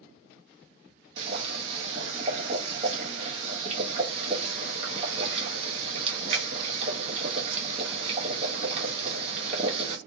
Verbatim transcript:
(no speech)